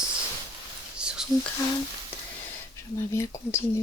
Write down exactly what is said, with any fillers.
sur son crâne. J'aimerais bien continuer